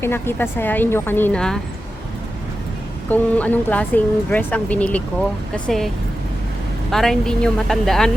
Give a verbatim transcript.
Pinakita sa inyo kanina kung anong klaseng dress ang binili ko kasi para hindi nyo matandaan